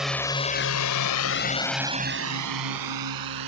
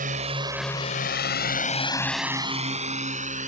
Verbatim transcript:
(no speech)